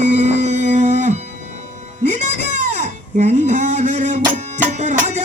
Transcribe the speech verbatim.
ನಿನಗೆ ಹೆಂಗಾದರ ಉಚ್ಚತ ರಾಜ